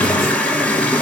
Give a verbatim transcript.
(no speech)